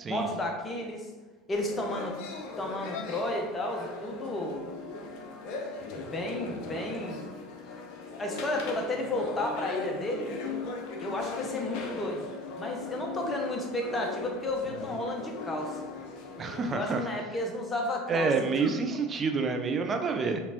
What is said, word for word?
Sim. Motos daqui, eles, eles tomando, tomando Troia e tal, tudo bem, bem... A história toda, até ele voltar para a ilha dele, eu acho que vai ser muito doido. Mas eu não tô criando muita expectativa porque eu vi o Tom Holland de calça. Eu acho que na época eles não usavam calça. É, meio sem sentido, né? Meio nada a ver.